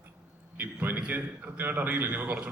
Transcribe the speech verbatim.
ഇപ്പൊ എനിക്ക് കൃത്യമായിട്ട് അറിയില്ല, ഇനി കുറച്ചുകൂടി